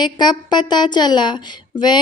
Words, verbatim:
कब पता चला? When